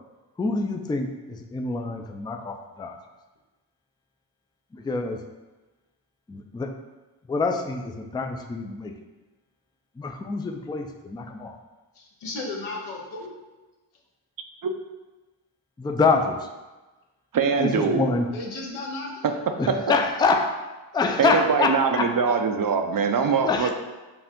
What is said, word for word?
who do you think is in line to knock off the Dodgers? Because the, what I see is a dynasty in the making. But who's in place to knock them off? You said to knock off who? The Dodgers. FanDuel. They just got knocked off. Ain't nobody knocking the Dodgers off, man. I'm up.